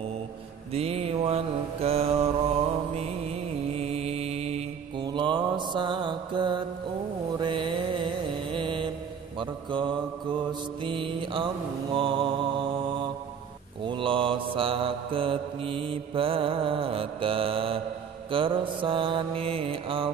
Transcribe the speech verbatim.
di wal karami kula saged urip merga Gusti Allah, kula saged ngibadah kersane Allah.